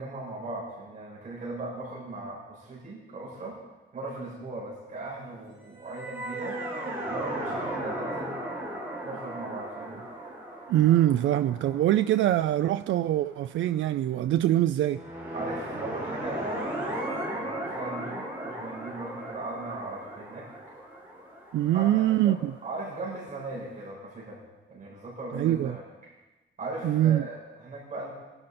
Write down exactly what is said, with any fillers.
نجمع مع بعض فاهم يعني انا كده كده بقى باخد مع اسرتي كأسرة مرة في الأسبوع بس كأهل و- وعيلة كبيرة مرة كل شهر كده لازم نخرج مع بعض فاهم. امم فاهمك. طب قول لي كده، رحتوا فين يعني وقضيتوا اليوم ازاي؟ عارف أول حاجة رحنا في غنوج رحنا غنوج رحنا كده قعدنا على كافيه هناك. امم عارف جنب الزمالك كده الكافيه ده يعني بالظبط هو جنب ايوه. الزمالك. عارف امم آه، هناك بقى